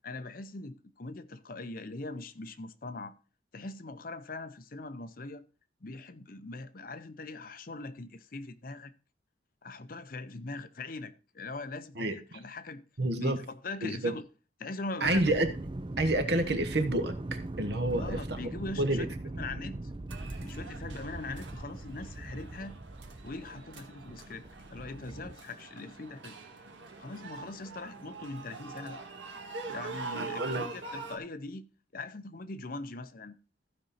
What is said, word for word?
أنا باحس إن الكوميديا التلقائية اللي هي مش مش مصطنعة، تحس مؤخرًا فعلًا في السينما المصرية بيحب ب عارف أنت إيه، هاحشر لك الإفيه في دماغك، هاحطه لك في في دماغك في عينك، اللي هو لازم أيوه، تضحك، أضحكك بالضبط، بيحط لك الإفيه ب بالضبط. تحس إن هو عايز بجد. يأك عايز يأكّلك الإفيه في بُقّك، اللي هو آه، افتحه بيجيبوا يا خُد باشا شوية إفيهات الإفيه. من على النت، شوية إفيهات بأمانة من على النت خلاص الناس هرِتها وييجي حاططها كده في الscript اللي هو إيه، أنت إزاي ما بتضحكش؟ الإفيه ده حلو. خلاص ما هو خلاص يا اسطى راحت نُطّه من تلاتين سنة. يعني باقول لك الكوميديا التلقائية دي عارف أنت كوميديا جومانجي مثلًا؟